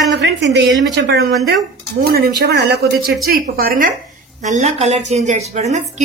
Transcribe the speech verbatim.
பாருங்க ஃப்ரெண்ட்ஸ், இந்த எலுமிச்சம்பழம் வந்து மூணு நிமிஷமா நல்லா கொதிச்சிடுச்சு. இப்ப பாருங்க நல்லா கலர் சேஞ்ச் ஆயிடுச்சு பாருங்க.